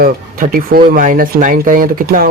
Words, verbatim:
thirty four minus nine करेंगे तो कितना